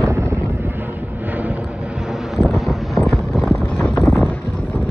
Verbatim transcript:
(no speech)